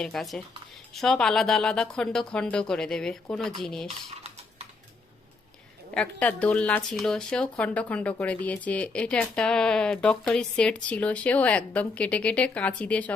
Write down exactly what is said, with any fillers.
এর কাছে সব আলাদা আলাদা খণ্ড খণ্ড করে দেবে কোনো জিনিস। একটা দোলনা ছিল সেও খণ্ড খণ্ড করে দিয়েছে। এটা একটা ডক্টরি সেট ছিল সেও একদম কেটে কেটে কাঁচি দিয়ে সব